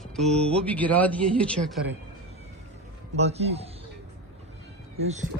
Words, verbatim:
तो वो भी गिरा दिए, ये चेक करें। बाकी ये